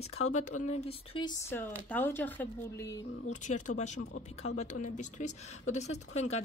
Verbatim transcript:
ის ქალბატონებისთვის, დაოჯახებული ურთიერთობაში მყოფი ქალბატონებისთვის, როდესაც თქვენ